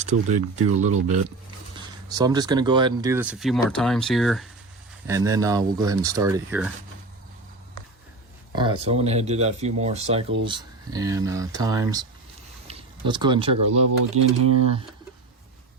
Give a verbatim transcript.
Still did do a little bit. So I'm just going to go ahead and do this a few more times here, and then uh, we'll go ahead and start it here. All right, so I went ahead and did that a few more cycles and uh, times. Let's go ahead and check our level again here.